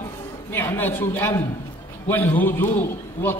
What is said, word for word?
نعمة الأمن والهدوء